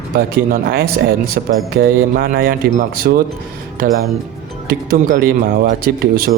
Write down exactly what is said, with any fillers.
Bagi non-A S N, sebagaimana yang dimaksud dalam diktum kelima, wajib diusulkan